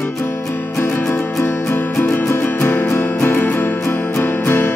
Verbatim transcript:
(no speech)